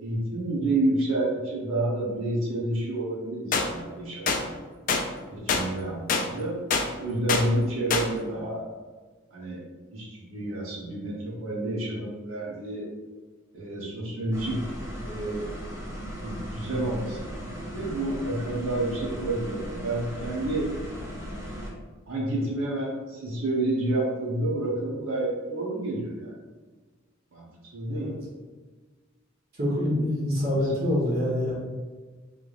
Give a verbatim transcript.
Eğitim düzeyi yükseldikçe daha da bireyselleşiyor olabilir insanlar yaşamı, seçimleri anlamında. O yüzden onun çevrede daha, hani, işçi dünyası, bir metropolde yaşamanın verdiği, eee, sosyolojik, eee, düzen olmasından birlikte bu rakam daha yüksek olabilir. Ben kendi anketimi hemen siz söyleyince yaptığımda bu rakamım gayet doğru geliyor yani. Mantıksız değil. Evet. Çok il- isabetli oldu yani.